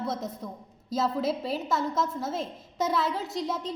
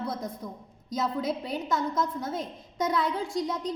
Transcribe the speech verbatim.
राबवत असतो। यापुढे पेण तालुकाच नव्हे तर रायगड जिल्ह्यातील